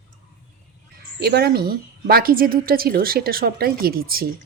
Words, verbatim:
এবার আমি বাকি যে দুধটা ছিল সেটা সবটাই দিয়ে দিচ্ছি।